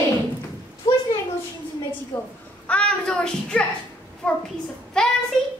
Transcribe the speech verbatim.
Twisted Angle streams in Mexico. Arms are stretched for a piece of fantasy.